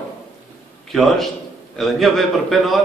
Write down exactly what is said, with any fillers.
Kjo është edhe një vepër penale